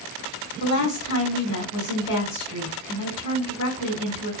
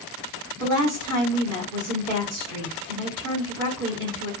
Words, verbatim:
The last time we met was in Bath Street, and I turned directly into a